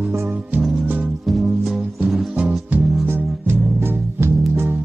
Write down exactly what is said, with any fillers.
(no speech)